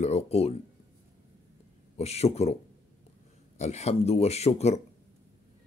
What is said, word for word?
العقول والشكر. الحمد والشكر